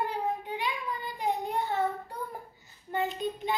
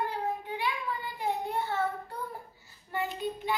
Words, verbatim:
Today I'm going to tell you how to multiply